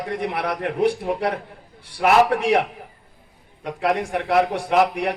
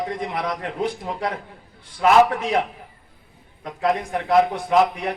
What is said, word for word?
जी महाराज ने रुष्ट होकर श्राप दिया, तत्कालीन सरकार को श्राप दिया